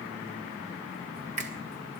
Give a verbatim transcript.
(no speech)